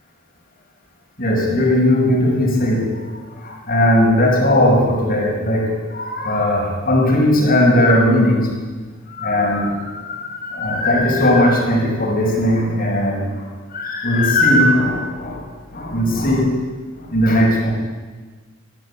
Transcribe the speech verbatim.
Yes, you you beautifully said. And that's all for today. Like uh, on dreams and uh, meanings. And uh, thank you so much. Thank you for listening. And we'll see. We'll see in the next one.